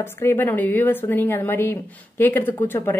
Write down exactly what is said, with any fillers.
Subscriber நம்மளுடைய viewers வந்து நீங்க அது மாதிரி கேட்கறதுக்கு கூச்சப்படுறீங்க.